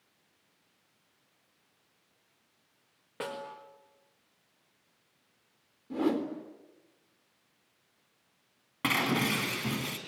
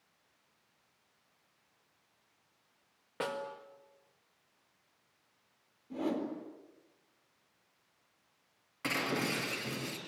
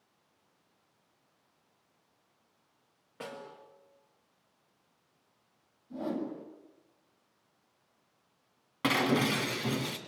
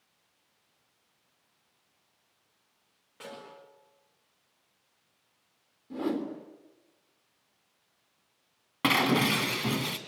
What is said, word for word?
(no speech)